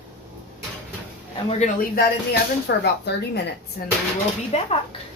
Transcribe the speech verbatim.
And we're going to leave that in the oven for about thirty minutes, and we will be back.